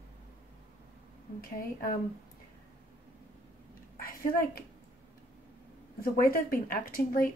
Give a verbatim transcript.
Okay, um, I feel like the way they've been acting lately